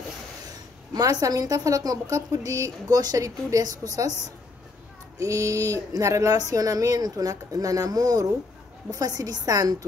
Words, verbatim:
Masa minta falar com boca de gosta de tudo as coisas e na relacionamento, na, na namoro, vou fazer de santo.